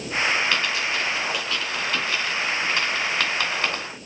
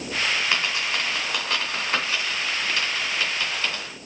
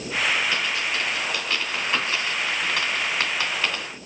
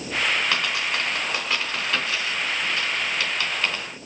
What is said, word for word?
(no speech)